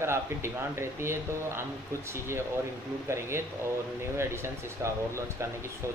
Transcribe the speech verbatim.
अगर आपकी डिमांड रहती है तो हम कुछ चीज़ें और इंक्लूड करेंगे और न्यू एडिशंस इसका और लॉन्च करने की सोच